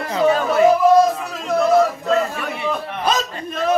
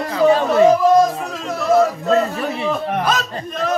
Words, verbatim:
Allah